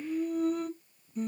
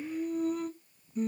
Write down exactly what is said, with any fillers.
(no speech)